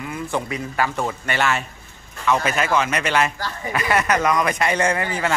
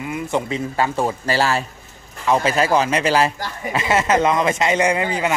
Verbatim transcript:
ส่งบินตามตูดในไลน์เอาไปใช้ก่อนไม่เป็นไรลองเอาไปใช้เลยไม่มีปัญหา